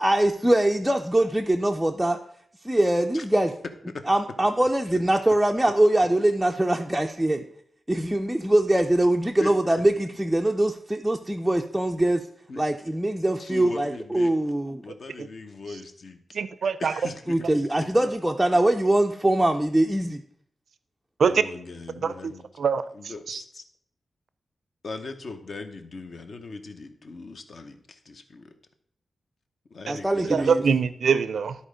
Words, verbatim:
I swear, he just go drink enough water. See, uh, these guys, I'm I'm always the natural. Me and Oyo are the only natural guys here. If you meet most guys, they will drink enough water, make it sick. They know those those thick voice tones gets like it makes them feel so like oh. What are the big voice thick? Thick voice are going to I should not drink water now. When you want form am, it is easy. Okay. Just the network then they do me. I don't know what they do Starlink this period. Like, Starlink can just be midday now.